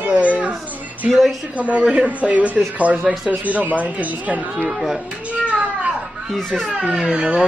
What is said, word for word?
Anyways, he likes to come over here and play with his cars next to us. We don't mind because he's kind of cute, but he's just being a little